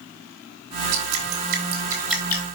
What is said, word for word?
(no speech)